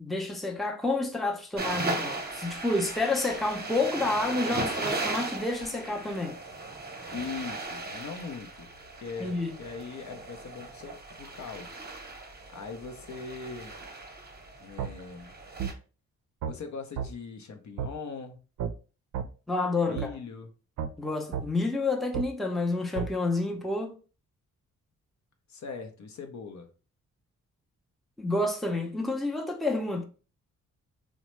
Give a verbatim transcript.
deixa secar com o extrato de tomate. Tipo, espera secar um pouco da água e joga o extrato de tomate e deixa secar também. Isso, não muito. Porque, porque aí vai ser bom você o caldo. Aí você... É, você gosta de champignon? Não, adoro, cara. Milho? Gosto. Milho até que nem tanto, mas um champignonzinho, pô... Certo. E cebola? Gosto também. Inclusive, outra pergunta.